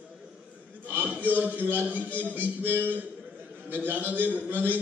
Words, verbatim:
आपके और शिवराज जी के बीच में मैं ज्यादा देर रुकना नहीं